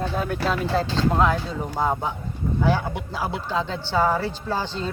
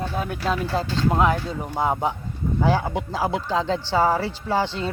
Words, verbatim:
Gagamit namin types mga idol, oh, mahaba. Kaya abot na abot kaagad sa ridge flashing,